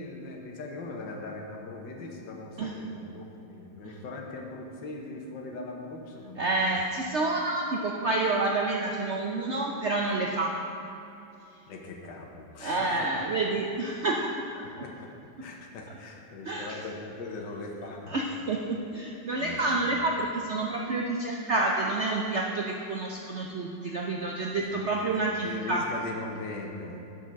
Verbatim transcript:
mi sa che uno deve andare in Abruzzo, esistono i ristoranti abruzzesi fuori dall'Abruzzo? Eh, ci sono, tipo qua io a Ravenna ce n'ho uno, però non le fa. E che cavolo. Eh, vedi. Il ristorante abruzzese non le fa. Non le fa, non le fa perché sono proprio ricercate, non è un piatto che conoscono tutti, capito? Ti ho detto proprio una chicca.